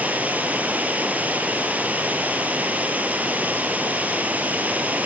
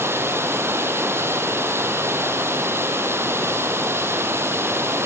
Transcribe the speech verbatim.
(no speech)